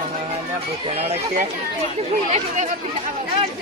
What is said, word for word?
भूखेड़ा